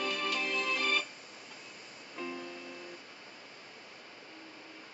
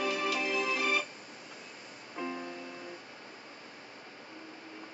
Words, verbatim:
(no speech)